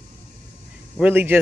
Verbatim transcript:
really just